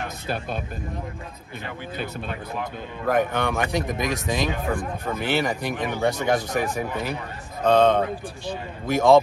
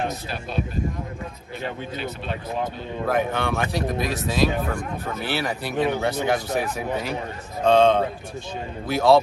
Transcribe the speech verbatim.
step up and, you know, take some of that responsibility. Right. Um, I think the biggest thing for for me, and I think and the rest of the guys will say the same thing. Uh, we all